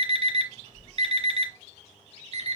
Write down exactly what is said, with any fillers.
(no speech)